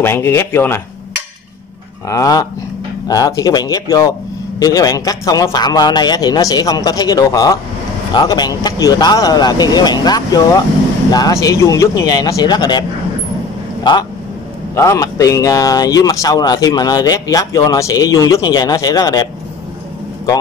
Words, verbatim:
các bạn ghép vô nè. Đó. Đó thì các bạn ghép vô, khi các bạn cắt không có phạm vào đây thì nó sẽ không có thấy cái độ hở. Đó, các bạn cắt vừa đó thôi là khi các bạn ráp vô đó, là nó sẽ vuông vức như vậy, nó sẽ rất là đẹp. Đó. Đó, mặt tiền uh, dưới mặt sau là khi mà nó ráp giáp vô nó sẽ vuông vức như vậy, nó sẽ rất là đẹp.